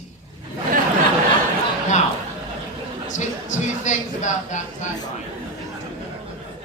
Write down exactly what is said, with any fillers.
Now, two, two things about that tagline.